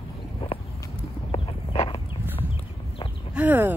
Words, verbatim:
Oh.